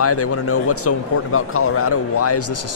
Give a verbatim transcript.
They want to know what's so important about Colorado. Why is this a